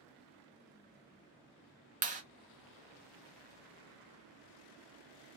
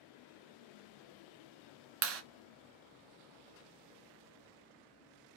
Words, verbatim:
(no speech)